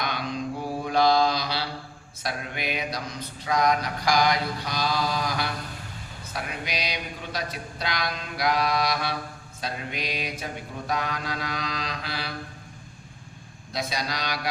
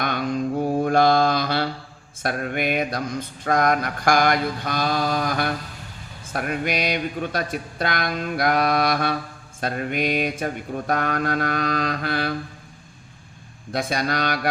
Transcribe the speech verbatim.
अंगूलाः सर्वे दंष्ट्रा नखायुधाः सर्वे विकृतचित्रांगाः सर्वे च विकृताननाः दशनाग